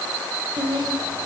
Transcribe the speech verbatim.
(no speech)